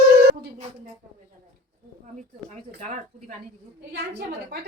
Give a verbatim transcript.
প্রদীপ নতুন একটা করে জ্বালাই। আমি তো আমি তো জ্বালার প্রদীপ আনিয়ে দিব। এই আনছি আমাদের কয়টা